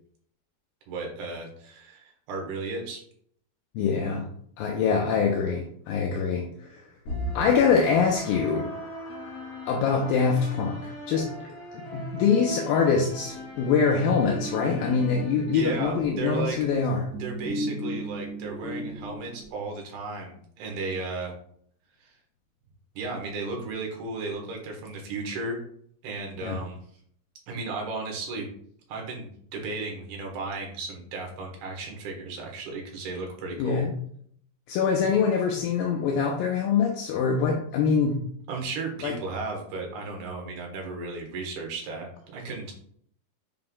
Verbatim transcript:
what uh, art really is. Yeah. Uh, yeah, I agree. I agree. I gotta ask you about Daft Punk. Just these artists wear helmets, right? I mean, that you Yeah, nobody they're knows who like they are. they're basically like they're wearing helmets all the time, and they uh yeah, I mean they look really cool. They look like they're from the future, and Yeah. um I mean I've honestly I've been debating, you know, buying some Daft Punk action figures actually because they look pretty Yeah. cool. So has anyone ever seen them without their helmets or what? I mean, I'm sure like people have, but I don't know. I mean, I've never really researched that. I couldn't